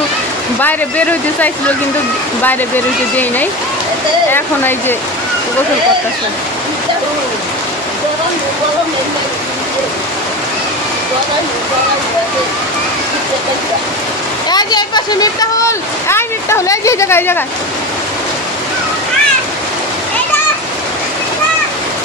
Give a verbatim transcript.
বাইরে বের হইতে চাইছিল কিন্তু বাইরে বের হইতে দেই নাই এখন এই যে গোসল করতেছে এই যে এই পাশে মিফতাহুল এই মিফতাহুল এই যে জায়গায় জায়গায়